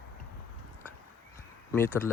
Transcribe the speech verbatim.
मी तर